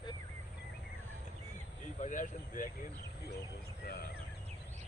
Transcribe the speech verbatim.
এই পাশে আসেন, দেখেন কি অবস্থা।